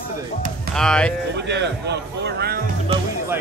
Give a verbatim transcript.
Today. All right. So we did what, four rounds, but we like.